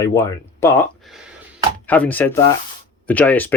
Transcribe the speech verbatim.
they won't. But having said that, the J S B